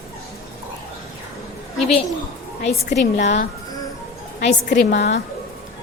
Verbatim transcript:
ఇవి ice క్రీమ్లా ice క్రీమా